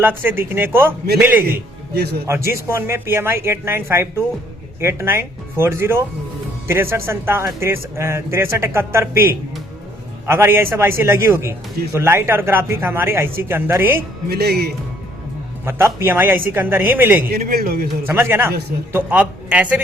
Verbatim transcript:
अलग से दिखने को मिलेगी जी सर। और जिस फोन में P M I eight nine five to eight nine four zero तिरसठ संता तिरसठ इकहत्तर पी अगर ये सब आईसी लगी होगी तो लाइट और ग्राफिक हमारी आईसी के अंदर ही मिलेगी, मतलब पी एम आई आईसी के अंदर ही मिलेगी, इनबिल्ट होगी सर। समझ गया ना? तो अब ऐसे भी